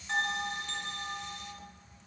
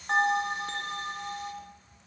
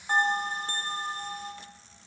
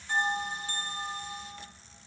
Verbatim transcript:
(no speech)